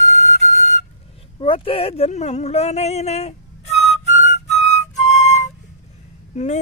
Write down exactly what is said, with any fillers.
వతే జన్మములోనైనా నీ